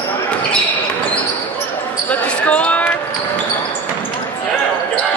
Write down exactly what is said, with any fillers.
Look the score.